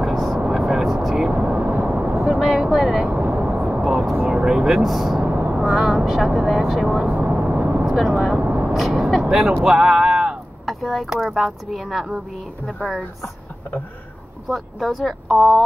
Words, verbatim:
because my fantasy team. Who did Miami play today? The Baltimore Ravens. Wow, I'm shocked that they actually won. It's been a while. Been a while. I feel like we're about to be in that movie, The Birds. Look, those are all